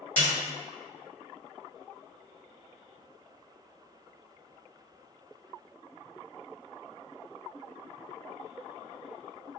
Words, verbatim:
(no speech)